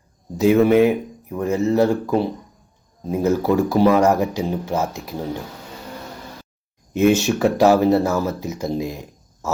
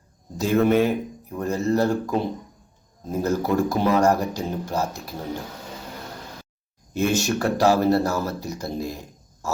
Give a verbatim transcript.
ദൈവമേ, ഇവരെല്ലാവർക്കും നിങ്ങൾ കൊടുക്കുമാറാകട്ടെ എന്ന് പ്രാർത്ഥിക്കുന്നുണ്ട്. യേശു കർത്താവിൻ്റെ നാമത്തിൽ തന്നെ.